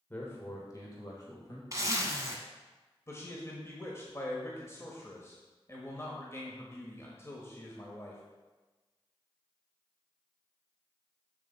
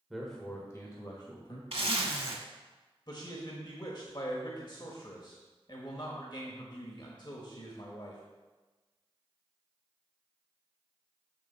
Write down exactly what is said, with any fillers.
Therefore, the intellectual princess. But she has been bewitched by a wicked sorceress, and will not regain her beauty until she is my wife.